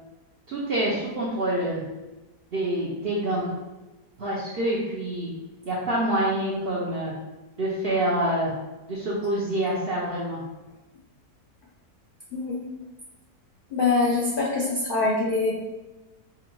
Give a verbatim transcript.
tout est sous contrôle des, des gangs. Parce que, et puis, il n'y a pas moyen comme euh, de faire, euh, de s'opposer à ça vraiment. Mhm. Ben, j'espère que ça sera réglé